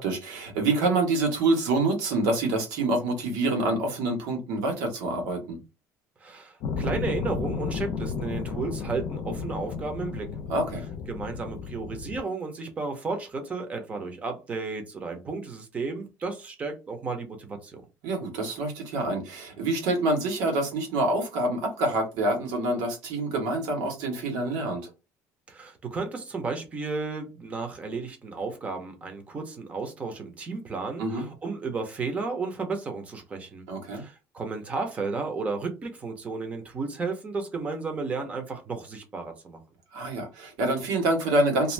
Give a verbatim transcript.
Praktisch. Wie kann man diese Tools so nutzen, dass sie das Team auch motivieren, an offenen Punkten weiterzuarbeiten? Kleine Erinnerungen und Checklisten in den Tools halten offene Aufgaben im Blick. Okay. Gemeinsame Priorisierung und sichtbare Fortschritte, etwa durch Updates oder ein Punktesystem, das stärkt nochmal die Motivation. Ja gut, das leuchtet ja ein. Wie stellt man sicher, dass nicht nur Aufgaben abgehakt werden, sondern das Team gemeinsam aus den Fehlern lernt? Du könntest zum Beispiel nach erledigten Aufgaben einen kurzen Austausch im Team planen, Mhm. um über Fehler und Verbesserungen zu sprechen. Okay. Kommentarfelder oder Rückblickfunktionen in den Tools helfen, das gemeinsame Lernen einfach noch sichtbarer zu machen. Ah ja. Ja, dann vielen Dank für deine ganzen